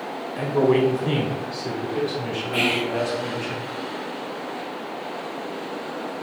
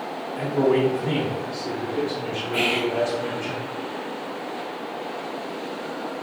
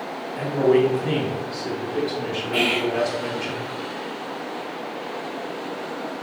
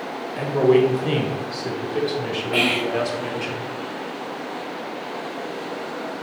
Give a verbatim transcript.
And we're waiting for the ambulance. If we get some issue, that's mentioned.